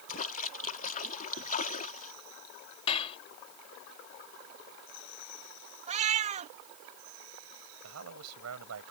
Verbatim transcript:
The hollow was surrounded by